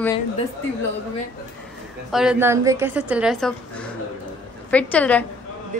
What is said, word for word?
में दस्ती व्लॉग में। और अदनान भाई कैसे चल रहा है सब? फिट चल रहा है?